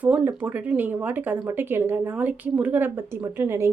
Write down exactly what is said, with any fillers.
ஃபோனில் போட்டுட்டு நீங்கள் வாட்டுக்கு அதை மட்டும் கேளுங்க. நாளைக்கு முருகரை பற்றி மட்டும் நினைங்க.